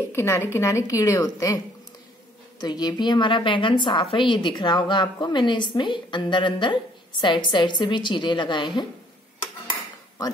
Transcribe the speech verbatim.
किनारे किनारे कीड़े होते हैं। तो ये भी हमारा बैंगन साफ है, ये दिख रहा होगा आपको। मैंने इसमें अंदर अंदर साइड साइड से भी चीरे लगाए हैं।